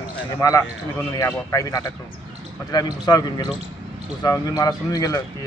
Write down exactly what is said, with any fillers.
मला तुम्ही घेऊन या काही बी नाटक करू. मग त्याला मी भुसावळ घेऊन गेलो. भुसावळ घेऊन मला समजून गेलं की